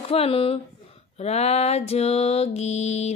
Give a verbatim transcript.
લખવાનું રાજગીર.